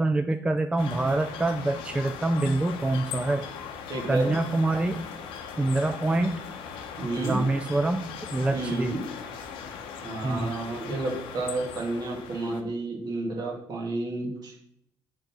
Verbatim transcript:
Repeat कर देता हूँ, भारत का दक्षिणतम बिंदु कौन सा है? कन्याकुमारी, इंदिरा पॉइंट, रामेश्वरम, लक्षद्वीप। मुझे लगता है कन्याकुमारी, इंदिरा पॉइंट